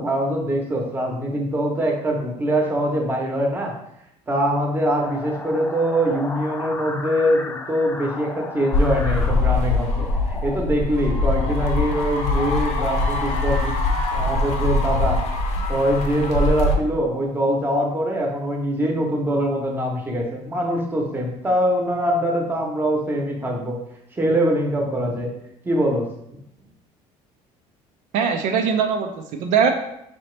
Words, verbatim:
তাহলে তো দেখছো রাজনীতির দল তো একটা ঢুকলে আর সহজে বাইর হয় না। তা আমাদের আর বিশেষ করে তো ইউনিয়নের মধ্যে তো বেশি একটা চেঞ্জ হয় না এরকম গ্রামে গঞ্জে। এ তো দেখলি কয়েকদিন আগে যে রাজনৈতিক দল আমাদের যে দাদা ওই যে দলের আসছিল ওই দল যাওয়ার পরে এখন ওই নিজেই নতুন দলের মধ্যে নাম শিখাইছে। মানুষ তো সেম, তা ওনার আন্ডারে তো আমরাও সেমই থাকবো, সেই লেভেল ইনকাম করা যায়। কি বলো? হ্যাঁ, সেটা চিন্তা ভাবনা করতেছি তো দেখ।